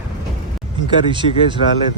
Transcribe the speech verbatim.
ఇంకా రిషికేశ్ రాలేదు.